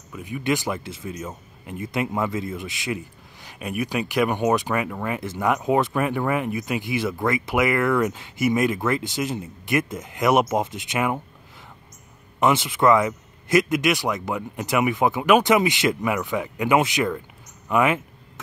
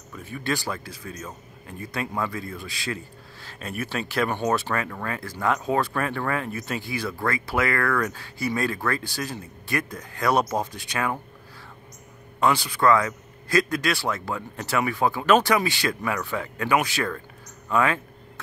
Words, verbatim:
But if you dislike this video and you think my videos are shitty, and you think Kevin Horace Grant Durant is not Horace Grant Durant, and you think he's a great player and he made a great decision, then get the hell up off this channel, unsubscribe, hit the dislike button, and tell me fucking, don't tell me shit, matter of fact, and don't share it, all right?